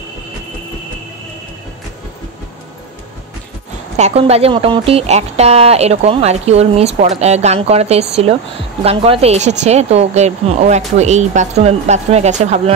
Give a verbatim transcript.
এখন বাজে মোটামুটি একটা এরকম আর কি। ওর মিস গান করাতে এসেছিলো, গান করাতে এসেছে তো ও একটু এই বাথরুমে বাথরুমে গেছে, ভাবলাম